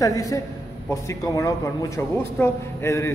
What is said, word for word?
Dice, pues sí, como no, con mucho gusto. Edris